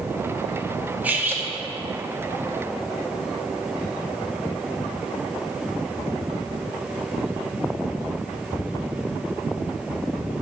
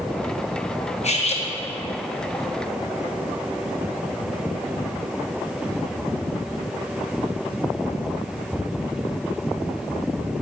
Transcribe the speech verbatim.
(no speech)